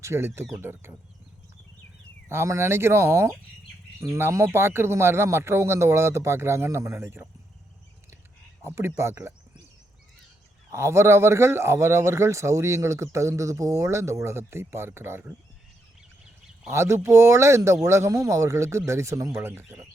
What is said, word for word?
காட்சி அளித்து கொண்டு இருக்கிறது. நாம் நினைக்கிறோம் நம்ம பார்க்குறது மாதிரி தான் மற்றவங்க இந்த உலகத்தை பார்க்குறாங்கன்னு நம்ம நினைக்கிறோம். அப்படி பார்க்கல. அவரவர்கள் அவரவர்கள் சௌரியங்களுக்கு தகுந்தது போல இந்த உலகத்தை பார்க்கிறார்கள். அதுபோல இந்த உலகமும் அவர்களுக்கு தரிசனம் வழங்குகிறது.